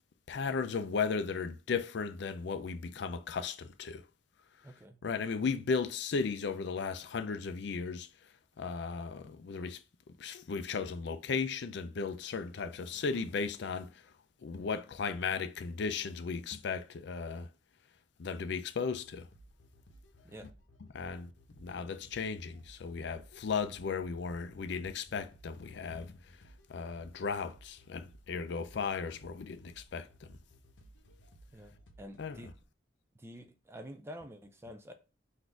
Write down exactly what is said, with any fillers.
patterns of weather that are different than what we become accustomed to. Okay. Right. I mean, we've built cities over the last hundreds of years. Uh, we've chosen locations and built certain types of city based on what climatic conditions we expect uh, them to be exposed to. Yeah. And now that's changing. So we have floods where we weren't, we didn't expect them. We have uh, droughts and ergo fires where we didn't expect them. Yeah. And do, do you, I mean, that don't make sense. I,